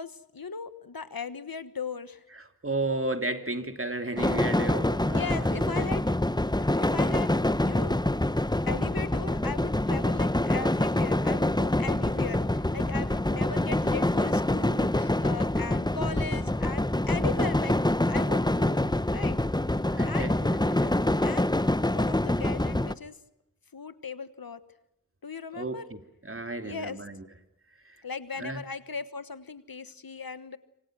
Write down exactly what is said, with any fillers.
was, you know, the anywhere door. Oh, that pink color anywhere door. Yes, if I had, if I had, you know, anywhere door, I would travel like everywhere. I would go anywhere. Like I would never get late for school, uh, and college, and anywhere. Like I would, right? And and one of the gadget which is food tablecloth. Do you remember? Okay, I remember. Yes. Like whenever Uh, I crave for something tasty and